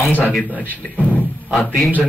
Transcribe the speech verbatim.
songs ఆ గీతం actually ఆ థీమ్స్